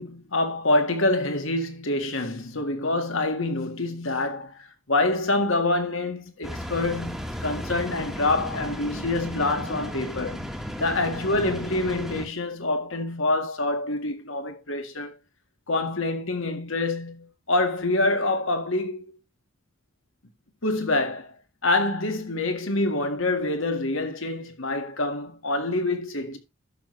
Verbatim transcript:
a political hesitation. So because I we noticed that while some governance experts concerned and draft ambitious plans on paper, the actual implementations often fall short due to economic pressure, conflicting interest, or fear of public pushback. And this makes me wonder whether real change might come only with sit-